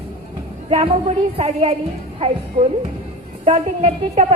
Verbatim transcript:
জামুগুড়ি সারিয়ারি হাই school দলটির নেতৃত্ব